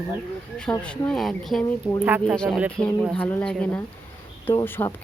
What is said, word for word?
সবসময় একঘেয়েমি পরিবেশ, একঘেয়েমি ভালো লাগে না, তো সব